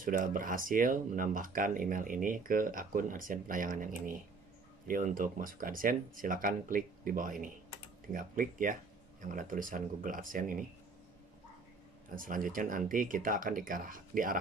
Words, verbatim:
sudah berhasil menambahkan email ini ke akun AdSense penayangan yang ini. Jadi untuk masuk ke AdSense silakan klik di bawah ini, tinggal klik ya yang ada tulisan Google AdSense ini, dan selanjutnya nanti kita akan diarah, diarah